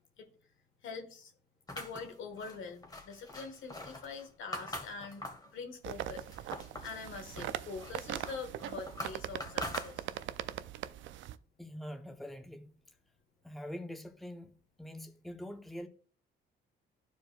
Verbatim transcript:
It helps avoid overwhelm. Discipline simplifies tasks and brings focus. And I must say, focus is the birthplace of success. Yeah, definitely. Having discipline means you don't really